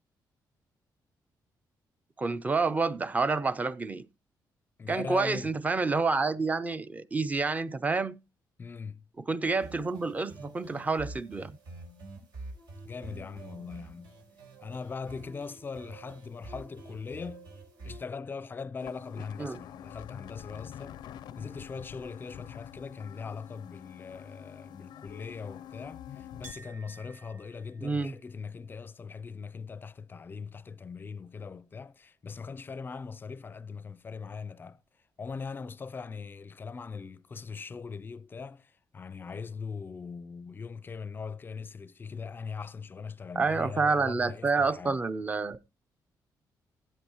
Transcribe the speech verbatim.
كنت بقبض حوالي اربعة آلاف جنيه. كان ده كويس، انت فاهم، اللي هو عادي يعني، ايزي يعني، انت فاهم. امم وكنت جايب تليفون بالقسط، فكنت بحاول اسده يعني. جامد يا عم، والله يا عم. انا بعد كده اصلا لحد مرحله الكليه اشتغلت بقى في حاجات بقى ليها علاقه بالهندسه. مم. دخلت هندسه بقى اصلا، نزلت شويه شغل كده، شويه حاجات كده كان ليها علاقه بال بالكليه وبتاع. بس كان مصاريفها ضئيله جدا، مم. بحجه انك انت ايه اصلا، بحجه انك انت تحت التعليم وتحت التمرين وكده وبتاع. بس ما كانش فارق معايا المصاريف على قد ما كان فارق معايا ان اتعلم. عموما يعني يا مصطفى، يعني الكلام عن قصه الشغل دي وبتاع، يعني عايز له يوم كامل نقعد كده نسرد فيه كده انهي احسن شغلانه ايوه اشتغلناها، فعلا، وعملنا لا ايه في كفايه كل اصلا حاجه. ال-